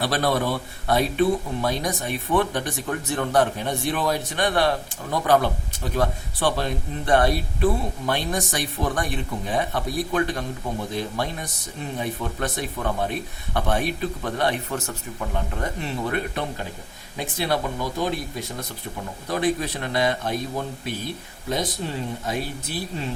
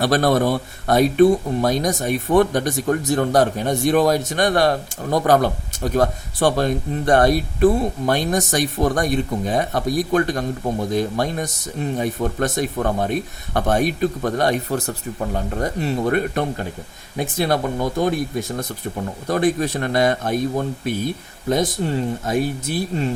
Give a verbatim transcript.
அப்போ என்ன வரும் ஐ two minus I four that is equal ஜீரோன்னு தான் இருக்கும். ஏன்னா ஜீரோ ஆயிடுச்சுன்னா நோ ப்ராப்ளம், ஓகேவா. ஸோ அப்போ இந்த ஐ டூ மைனஸ் ஐ ஃபோர் தான் இருக்குங்க. அப்போ ஈக்குவல்ட்டுக்கு அங்கிட்டு போகும்போது மைனஸ் ஐ ஃபோர் ப்ளஸ் ஐ ஃபோராக மாறி அப்போ ஐ டூக்கு பதிலாக ஐ ஃபோர் சப்ஸ்டியூட் பண்ணலான்ற ஒரு டேர்ம் கிடைக்கும். நெக்ஸ்ட் என்ன பண்ணணும், தேர்ட் ஈக்குவேஷனில் சப்ஸ்டியூட் பண்ணணும். தேர்ட் ஈக்குவேஷன் என்ன, ஐ ஒன் பி ப்ளஸ் ஐஜி